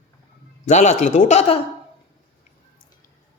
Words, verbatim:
झालं असलं तर उठा आता.